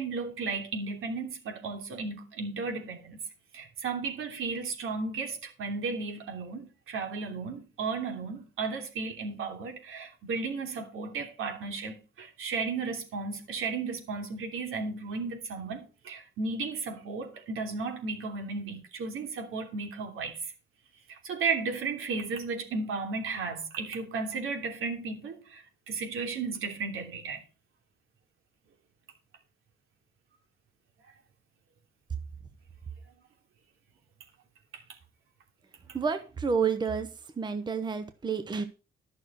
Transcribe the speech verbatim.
look like independence but also in- interdependence. Some people feel strongest when they live alone, travel alone, earn alone. Others feel empowered, building a supportive partnership, sharing a response, sharing responsibilities, and growing with someone. Needing support does not make a woman weak. Choosing support make her wise. So there are different phases which empowerment has. If you consider different people, the situation is different every time. What role does mental health play in